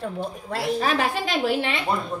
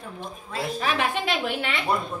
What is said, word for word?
Ah, bahasan kayak gue ini.